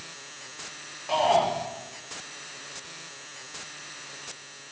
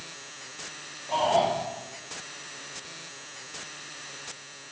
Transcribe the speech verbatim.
(no speech)